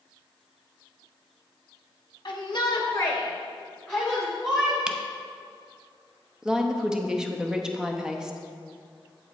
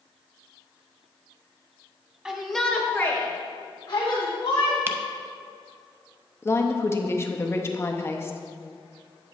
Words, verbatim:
Line the pudding dish with a rich pie paste.